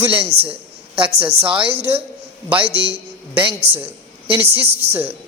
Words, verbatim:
influence exercised by the banks insists